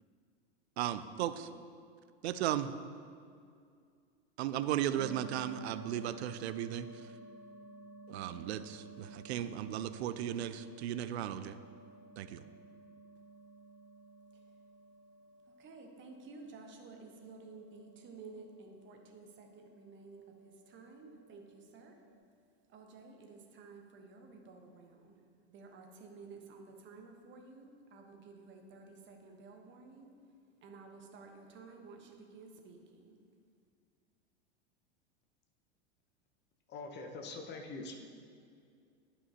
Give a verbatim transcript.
Um, folks, let's, um, I'm, I'm going to yield the rest of my time. I believe I touched everything. Um, let's, I came, I look forward to your next, to your next round, O J. Thank you. Okay, thank you. Joshua is yielding the two minute and fourteen second remaining of his time. Thank you, sir. O J, it is time for your rebuttal round. There are ten minutes on the timer for you. I will give you a thirty second bell warning, and I will start your time once you begin speaking. Okay, so thank you.